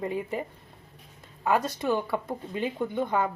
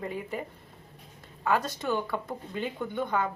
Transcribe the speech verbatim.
ಬೆಳೆಯುತ್ತೆ. ಆದಷ್ಟು ಕಪ್ಪು ಬಿಳಿ ಕೂದಲು ಹಾ